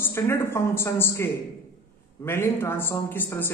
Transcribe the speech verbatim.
standard functions के मेलिन transform किस तरह से